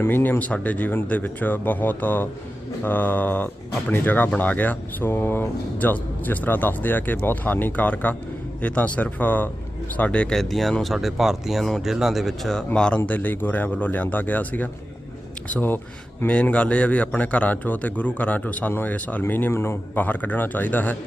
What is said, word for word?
Aluminium ਸਾਡੇ ਜੀਵਨ ਦੇ ਵਿੱਚ ਬਹੁਤ ਆਪਣੀ ਜਗ੍ਹਾ ਬਣਾ ਗਿਆ। ਸੋ ਜਿਸ ਤਰ੍ਹਾਂ ਦੱਸਦੇ ਆ ਕਿ ਬਹੁਤ ਹਾਨੀਕਾਰਕ ਆ, ਇਹ ਤਾਂ ਸਿਰਫ ਸਾਡੇ ਕੈਦੀਆਂ ਨੂੰ, ਸਾਡੇ ਭਾਰਤੀਆਂ ਨੂੰ ਜੇਲ੍ਹਾਂ ਦੇ ਵਿੱਚ ਮਾਰਨ ਦੇ ਲਈ ਗੋਰਿਆਂ ਵੱਲੋਂ ਲਿਆਂਦਾ ਗਿਆ ਸੀਗਾ। ਸੋ ਮੇਨ ਗੱਲ ਇਹ ਹੈ ਵੀ ਆਪਣੇ ਘਰਾਂ 'ਚੋਂ ਅਤੇ ਗੁਰੂ ਘਰਾਂ 'ਚੋਂ ਸਾਨੂੰ ਇਸ ਅਲਮੀਨੀਅਮ ਨੂੰ ਬਾਹਰ ਕੱਢਣਾ ਚਾਹੀਦਾ ਹੈ।